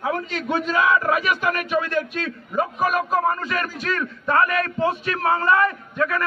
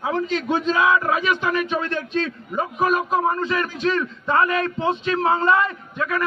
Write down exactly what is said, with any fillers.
এমনকি গুজরাট রাজস্থানের ছবি দেখছি লক্ষ লক্ষ মানুষের মিছিল। তাহলে এই পশ্চিম বাংলায় যেখানে